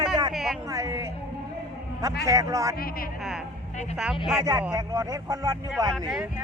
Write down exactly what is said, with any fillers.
ญาติของไอ้รับแขกหลอดลูกสาวแขกหลอดแขกหลอดเฮ็ดคนร้อนอยู่บ้านนี่